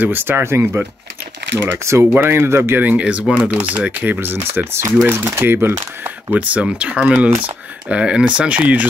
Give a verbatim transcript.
it was starting, but no luck. So what I ended up getting is one of those uh, cables instead. So U S B cable with some terminals, uh, and essentially you just